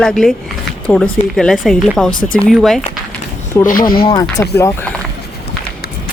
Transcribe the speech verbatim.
लागले थोडंसं इकडल्या साईडला पावसाचे व्ह्यू आहे. थोडं बनवू आजचा ब्लॉग.